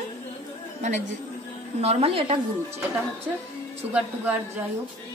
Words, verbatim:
মানে নর্মালি এটা গুড়, এটা হচ্ছে সুগার টুগার যাই হোক